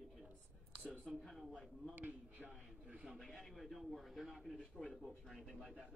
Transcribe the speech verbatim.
So some kind of like mummy giant or something. Anyway, don't worry, they're not going to destroy the books or anything like that.